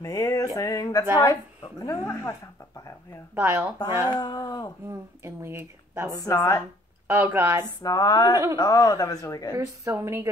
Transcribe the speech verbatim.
Missing. Yeah. That's that, how I... No, not how I found Bile. Yeah. Bile. Bile. Yeah. Mm, in League. That was Snot. The song. Oh, God. Snot. Oh, that was really good. There's so many good